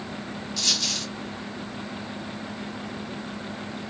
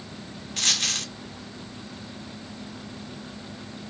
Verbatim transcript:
(no speech)